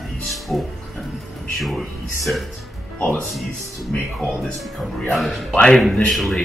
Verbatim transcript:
He spoke, and I'm sure he set policies to make all this become reality. I initially